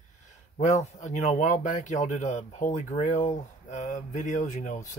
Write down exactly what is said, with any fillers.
Well, you know, a while back y'all did a Holy Grail uh, videos, you know,